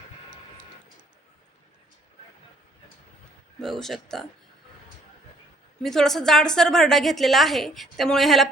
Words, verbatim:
बघू शकता मी थोडासा जाडसर भरडा घेतलेला आहे, त्यामुळे ह्याला